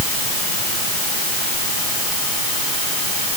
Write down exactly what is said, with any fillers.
(no speech)